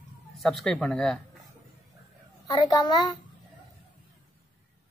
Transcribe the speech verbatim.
Subscribe பண்ணுங்கள். மறக்காமல்